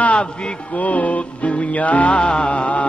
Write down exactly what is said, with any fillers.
Ficou dunha.